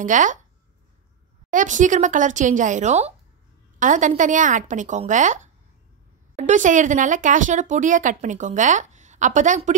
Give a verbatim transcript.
சீக்கிரமாக colour change ஆயிரும். அதனால் தனித்தனியாக ஆட் பண்ணிக்கோங்க. லட்டு செய்கிறதுனால கேஷ்யூவை பொடியாக கட் பண்ணிக்கோங்க. அப்போ தான் பிடி